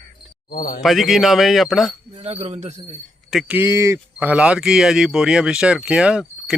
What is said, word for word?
ਭਾਜੀ ਕੀ ਨਾਮ ਹੈ ਜੀ ਆਪਣਾ? ਮੇਰਾ ਗੁਰਵਿੰਦਰ ਸਿੰਘ ਹੈ। ਤੇ ਕੀ ਹਾਲਾਤ ਕੀ ਹੈ ਜੀ? ਬੋਰੀਆਂ ਵਿਛਾ ਰੱਖੀਆਂ